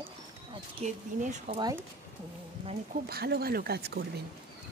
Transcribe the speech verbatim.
আজকের দিনে সবাই মানে খুব ভালো ভালো কাজ করবেন।